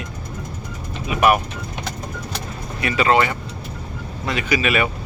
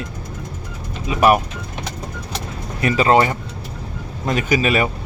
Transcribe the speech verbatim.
หรือเปล่าเห็นแต่รอยครับน่าจะขึ้นได้แล้ว